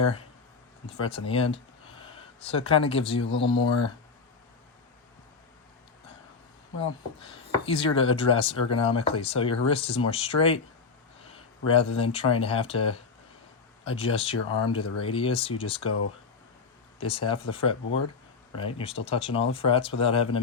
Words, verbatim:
there, and the frets on the end. So it kind of gives you a little more, well, easier to address ergonomically. So your wrist is more straight rather than trying to have to adjust your arm to the radius. You just go this half of the fretboard, right? You're still touching all the frets without having to